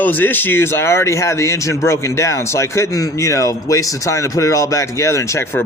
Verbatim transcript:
those issues, I already had the engine broken down, so I couldn't, you know, waste the time to put it all back together and check for